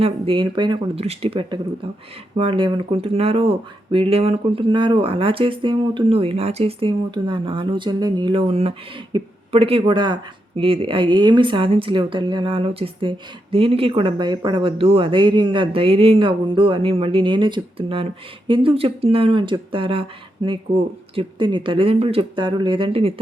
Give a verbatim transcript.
దేనిపైన కూడా దృష్టి పెట్టగలుగుతావు. వాళ్ళు ఏమనుకుంటున్నారో, వీళ్ళు ఏమనుకుంటున్నారో, అలా చేస్తే ఏమవుతుందో, ఇలా చేస్తే ఏమవుతుందో అన్న ఆలోచనలే నీలో ఉన్న. ఇప్పటికీ కూడా ఏది ఏమీ సాధించలేవు తల్లి అలా ఆలోచిస్తే. దేనికి కూడా భయపడవద్దు, అధైర్యంగా ధైర్యంగా ఉండు అని మళ్ళీ నేనే చెప్తున్నాను. ఎందుకు చెప్తున్నాను అని చెప్తారా? నీకు చెప్తే నీ తల్లిదండ్రులు చెప్తారు, లేదంటే నీ